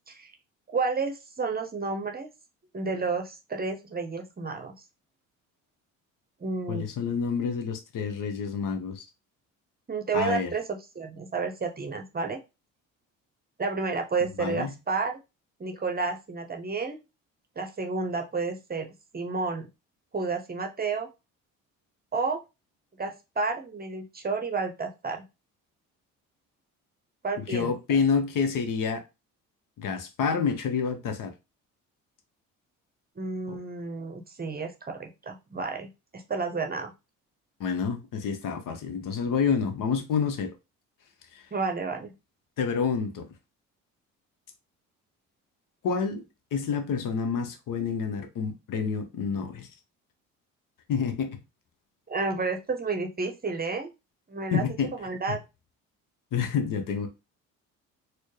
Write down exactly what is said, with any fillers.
¿Cuáles son los nombres de los tres reyes magos? Mm, ¿Cuáles son los nombres de los tres reyes magos? te voy a A dar ver, tres opciones, a ver si atinas, ¿vale? La primera puede ser vale. Gaspar, Nicolás y Nataniel. La segunda puede ser Simón, Judas y Mateo. O Gaspar, Melchor y Baltasar. ¿Cuál Yo piensas? opino que sería Gaspar, Melchor y Baltasar. Oh, Mm, sí, es correcto. Vale, esta la has ganado. bueno, así estaba fácil. Entonces voy uno. Vamos uno cero. Vale, vale. Te pregunto, ¿cuál es la persona más joven en ganar un premio Nobel? Ah, pero esto es muy difícil, ¿eh? Me lo has hecho con maldad. Ya tengo.